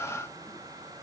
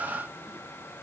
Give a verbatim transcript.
(no speech)